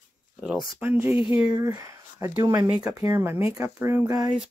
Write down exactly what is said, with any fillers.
Little spongy here. I do my makeup here in my makeup room, guys.